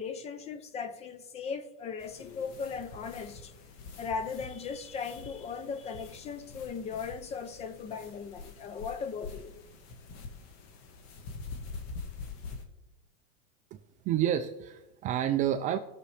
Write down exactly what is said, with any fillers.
Relationships that feel safe, uh, reciprocal, and honest, rather than just trying to earn the connections through endurance or self abandonment. Uh, what about you? Yes, and uh, I